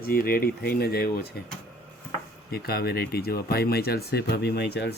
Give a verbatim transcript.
હજી રેડી થઈને જ આવ્યો છે એક આ વેરાયટી જો ભાઈમાંય ચાલશે ભાભીમાંય ચાલશે